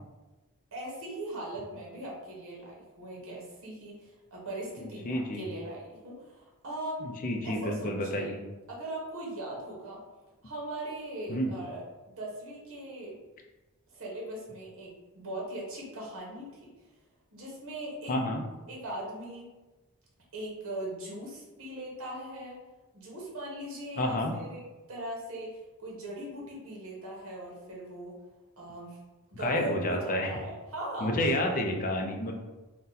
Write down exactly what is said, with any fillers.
ऐसी ही हालत मैं भी आपके लिए लाई हूँ, एक ऐसी ही अ, परिस्थिति में जी, जी। आपके लिए लाई हूँ। अ, जी, जी, ऐसा बिल्कुल सोचिए, बताइए। अगर आपको याद होगा, हमारे हुँ, अ, दसवीं के सिलेबस में एक बहुत ही अच्छी कहानी थी, जिसमें हाँ, एक हाँ। एक आदमी एक जूस पी लेता है। जूस मान लीजिए, हाँ, या हाँ। फिर एक तरह से कोई जड़ी बूटी पी लेता है, और फिर वो अ, गायब गायब हो हो जाता है। जाता है। हाँ। मुझे याद है ये कहानी। म